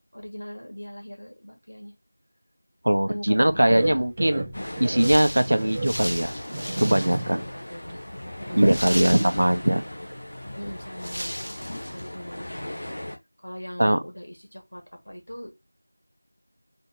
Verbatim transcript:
original dia lahir bakpianya? Kalau original kayaknya mungkin isinya kacang hijau kali ya, kebanyakan. Iya kali ya, sama aja. Kalau yang sama. Udah isi coklat apa itu